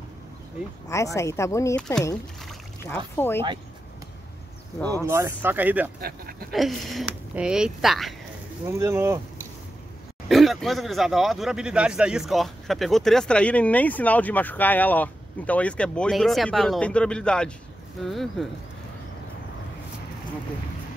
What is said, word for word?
Ah, essa aí tá bonita, hein? Já foi. Vai. Nossa. Olha, toca aí dentro. Eita. Vamos de novo. Outra coisa, gurizada, ó, a durabilidade da isca, ó. Já pegou três traíras e nem sinal de machucar ela, ó. Então a isca é boa e, dura, e dura, tem durabilidade. Uhum.